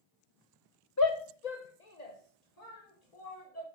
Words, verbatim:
Mister Penis, turn toward the